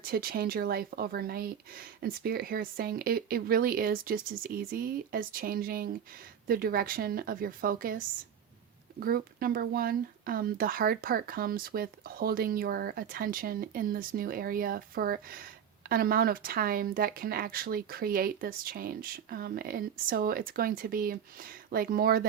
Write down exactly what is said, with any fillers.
to change your life overnight. And Spirit here is saying it, it really is just as easy as changing the direction of your focus group, number one. Um, the hard part comes with holding your attention in this new area for an amount of time that can actually create this change. Um, and so it's going to be like more than